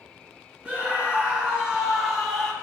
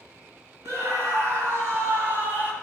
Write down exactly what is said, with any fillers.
(no speech)